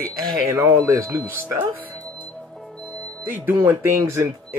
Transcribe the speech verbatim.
They adding all this new stuff. They doing things in